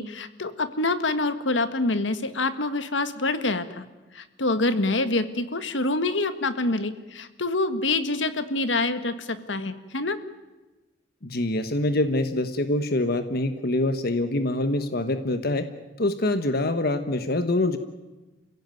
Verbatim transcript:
तो अपनापन और खुलापन मिलने से आत्मविश्वास बढ़ गया था। तो अगर नए व्यक्ति को शुरू में ही अपनापन मिले, तो वो बेझिझक अपनी राय रख सकता है, है ना? जी, असल में जब नए सदस्य को शुरुआत में ही खुले और सहयोगी माहौल में स्वागत मिलता है, तो उसका जुड़ाव और आत्मविश्वास दोनों